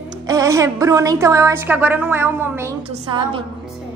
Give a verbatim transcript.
É, Bruna, então eu acho que agora não é o momento, sabe? Não,